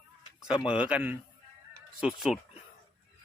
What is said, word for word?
เสมอกันสุดๆ